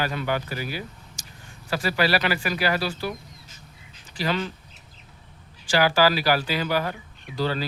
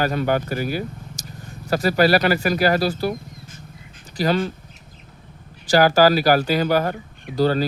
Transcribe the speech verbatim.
आज हम बात करेंगे। सबसे पहला कनेक्शन क्या है दोस्तों कि हम चार तार निकालते हैं बाहर, दो रनिंग